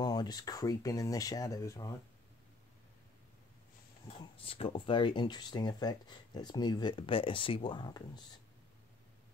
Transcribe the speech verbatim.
Oh, just creeping in the shadows, right? It's got a very interesting effect. Let's move it a bit and see what happens.